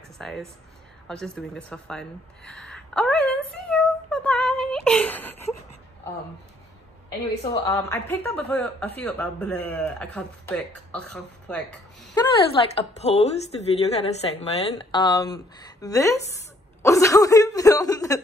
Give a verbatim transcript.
exercise. I was just doing this for fun. All right, then see you. Bye bye. um. Anyway, so um, I picked up a few, a few about bleh, I can't speak, I can't speak. Kind of as like a post video kind of segment. Um, this was how I filmed